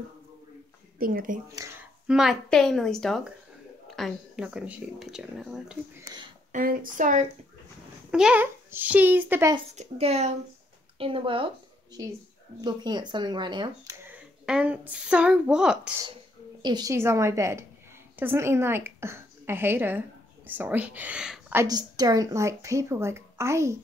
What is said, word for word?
Thingamabobby. My family's dog. I'm not going to shoot a picture, I'm not allowed to. And so, yeah, she's the best girl in the world. She's looking at something right now. And so what if she's on my bed? Doesn't mean like, ugh, I hate her. Sorry. I just don't like people. Like, I